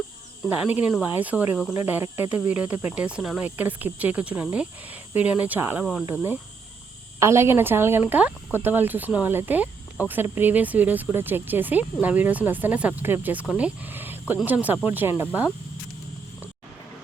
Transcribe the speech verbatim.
దానికి నేను voice over ఇవ్వకుండా డైరెక్ట్ అయితే వీడియో అయితే పెట్టేస్తున్నాను. ఎక్కడ స్కిప్ చేయక చూడండి, వీడియో అనేది చాలా బాగుంటుంది. అలాగే నా ఛానల్ కనుక కొత్త వాళ్ళు చూసిన వాళ్ళైతే ఒకసారి ప్రీవియస్ వీడియోస్ కూడా చెక్ చేసి నా వీడియోస్ నచ్చితేనే సబ్స్క్రైబ్ చేసుకోండి. కొంచెం సపోర్ట్ చేయండి అబ్బా.